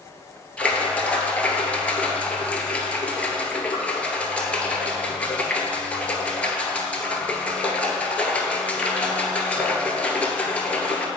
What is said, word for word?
(no speech)